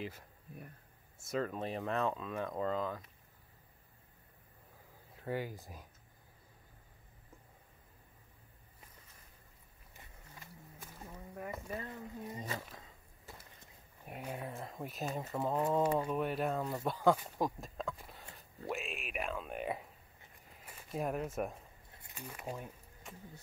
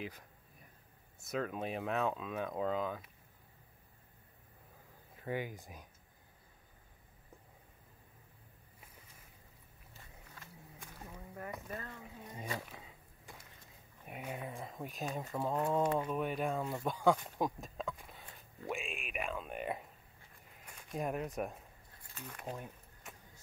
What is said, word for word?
Yeah. Certainly a mountain that we're on. Crazy. Going back down here. Yep. There, we came from all the way down the bottom, down, way down there. Yeah, there's a viewpoint.